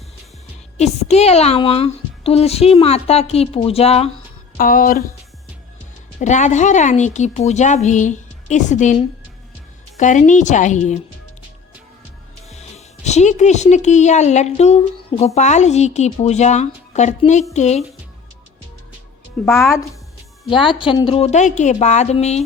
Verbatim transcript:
इसके अलावा तुलसी माता की पूजा और राधा रानी की पूजा भी इस दिन करनी चाहिए। श्री कृष्ण की या लड्डू गोपाल जी की पूजा करने के बाद या चंद्रोदय के बाद में